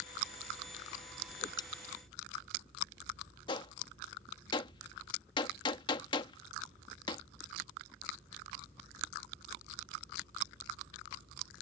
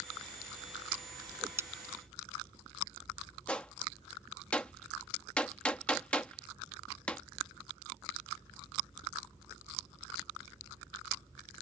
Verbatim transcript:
(no speech)